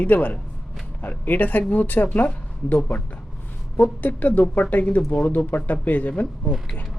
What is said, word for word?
নিতে পারেন। আর এটা থাকবে হচ্ছে আপনার দোপাট্টা, প্রত্যেকটা দোপাট্টায় কিন্তু বড় দোপাট্টা পেয়ে যাবেন। ওকে।